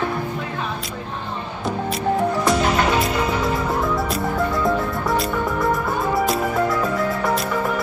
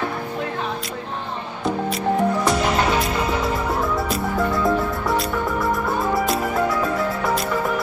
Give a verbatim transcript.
เคยค่ะเคยค่ะ